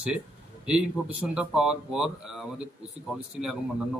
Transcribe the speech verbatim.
এই ইনফরমেশনটা পাওয়ার পর আমাদের ওসি কলেস্টিন এবং অন্যান্য